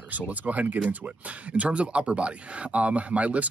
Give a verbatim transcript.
So let's go ahead and get into it. In terms of upper body, um, my lifts